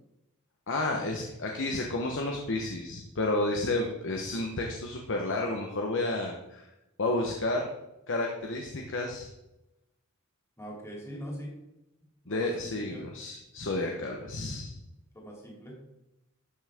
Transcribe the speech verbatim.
Ah, es, aquí dice cómo son los Piscis, pero dice, es un texto súper largo, mejor voy a, voy a buscar características Ah, ok, sí, no, sí. Lo más de sencillo, signos zodiacales. lo más simple.